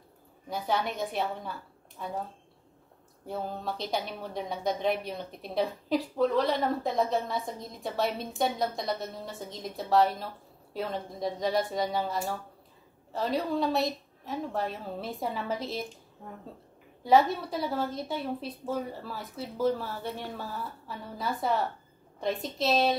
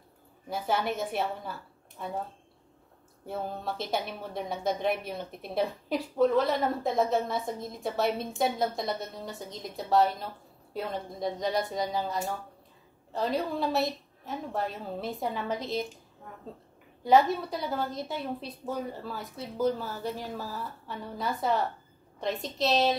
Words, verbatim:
Nasanay kasi ako na, ano, yung makita ni Mother, nagda-drive yung nagtitinda ng fishbowl. Wala naman talagang nasa gilid sa bahay. Minsan lang talaga yung nasa gilid sa bahay, no? Yung nagdadala sila ng, ano, ano yung na may, ano ba, yung mesa na maliit. Hmm. Lagi mo talaga makita yung fishbowl, mga squid bowl, mga ganyan, mga, ano, nasa tricycle.